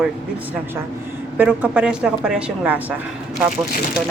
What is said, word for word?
pork ribs lang siya. Pero kaparehas na kaparehas yung lasa. Tapos ito